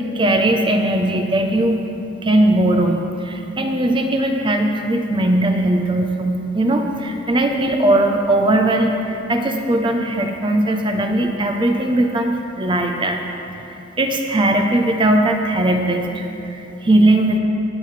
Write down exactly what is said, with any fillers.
carries energy that you can borrow. And music even helps with mental health also. You know, when I feel or- overwhelmed, I just put on headphones and suddenly everything becomes lighter. It's therapy without a therapist, healing